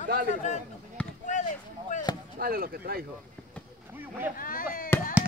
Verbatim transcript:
Dale, hijo. Puedes, puedes. Dale lo que trae, hijo. Dale, dale.